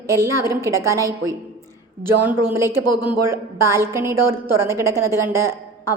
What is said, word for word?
എല്ലാവരും കിടക്കാനായി പോയി. ജോൺ റൂമിലേക്ക് പോകുമ്പോൾ ബാൽക്കണി ഡോർ തുറന്നു കിടക്കുന്നത് കണ്ട്